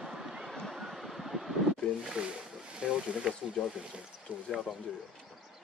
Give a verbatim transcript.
边会有的，哎，我觉得那个塑胶可能从左下方就有。